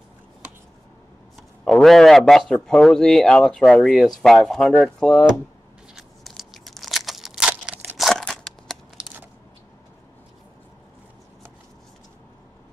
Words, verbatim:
Aurora, Buster Posey, Alex Rodriguez five hundred Club.